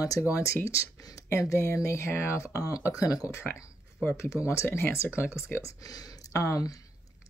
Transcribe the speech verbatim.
to go and teach. And then they have um, a clinical track for people who want to enhance their clinical skills. Um,